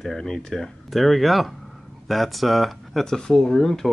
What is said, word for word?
there. I need to. There we go. That's uh that's a full room tour.